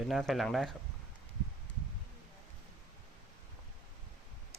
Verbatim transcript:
เดินหน้าถอยหลังได้ครับ